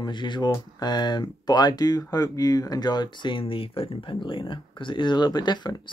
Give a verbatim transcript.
as usual, um, but I do hope you enjoyed seeing the Virgin Pendolino, because it is a little bit different.